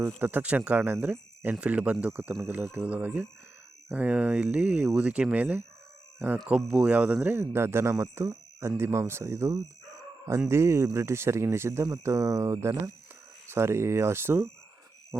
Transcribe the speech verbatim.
ತತ್ಕ್ಷಣ ಕಾರಣ ಅಂದರೆ ಎನ್ಫೀಲ್ಡ್ ಬಂದೂಕು ತಮಗೆಲ್ಲ ತಿಳಿದೊಳಗೆ ಇಲ್ಲಿ ಊದಿಕೆ ಮೇಲೆ ಕೊಬ್ಬು ಯಾವುದಂದರೆ ದನ ಮತ್ತು ಹಂದಿ ಮಾಂಸ. ಇದು ಹಂದಿ ಬ್ರಿಟಿಷರಿಗೆ ನಿಷಿದ್ಧ ಮತ್ತು ದನ ಸಾರಿ ಹಸು